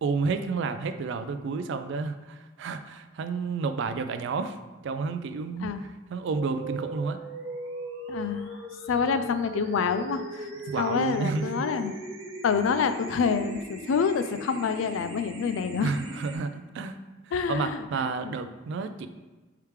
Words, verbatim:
ôm hết, hắn làm hết từ đầu tới cuối xong cái hắn nộp bài cho cả nhóm, trông hắn kiểu À. hắn ôm đồm kinh khủng luôn á. À, sau đó làm xong là kiểu quạo đúng không? Sau Quạo đó luôn. là tôi nói là tự nói là tôi thề sự hứa tôi sẽ không bao giờ làm với những người này nữa. Ờ, mà mà đợt nó chỉ